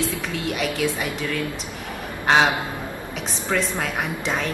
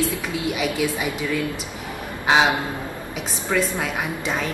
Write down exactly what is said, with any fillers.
Basically, I guess I didn't um, express my undying